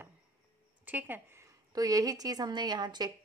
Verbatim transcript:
ठीक है, तो यही चीज़ हमने यहाँ चेक